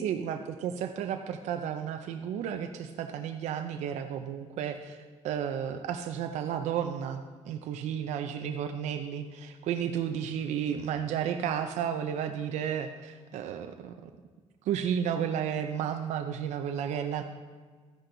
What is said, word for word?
Sì, ma perché è sempre rapportata a una figura che c'è stata negli anni che era comunque eh, associata alla donna in cucina, vicino ai fornelli. Quindi tu dicevi mangiare casa voleva dire eh, cucina quella che è mamma, cucina quella che è la